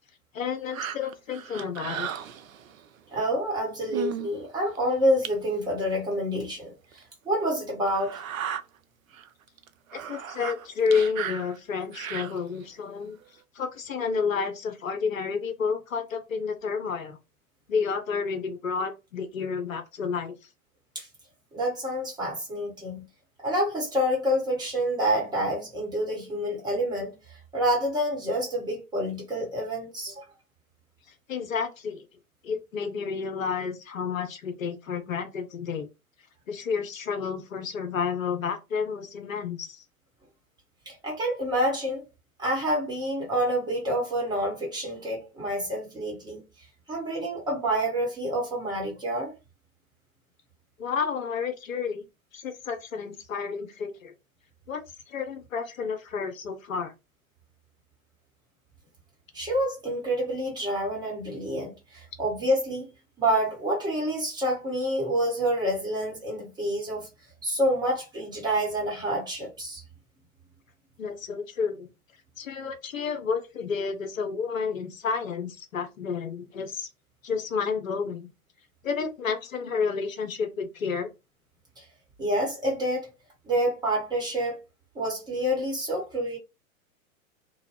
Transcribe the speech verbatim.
And I'm still thinking about it. Oh, Mm. absolutely. I'm always looking for the recommendation. What was it about? It was set during the French Revolution, focusing on the lives of ordinary people caught up in the turmoil. The author really brought the era back to life. That sounds fascinating. I love historical fiction that dives into the human element rather than just the big political events. Exactly. It made me realize how much we take for granted today. The sheer struggle for survival back then was immense. I can imagine. I have been on a bit of a non-fiction kick myself lately. I'm reading a biography of a Marie Curie. Wow, Marie Curie. She's such an inspiring figure. What's your impression of her so far? She was incredibly driven and brilliant, obviously, but what really struck me was her resilience in the face of so much prejudice and hardships. That's so true. To achieve what she did as a woman in science back then is just mind-blowing. Did it mention her relationship with Pierre? Yes, it did. Their partnership was clearly so cru-